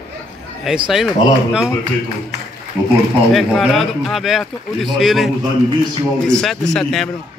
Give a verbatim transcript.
É isso aí, meu povo. Então, declarado aberto o desfile de sete de setembro.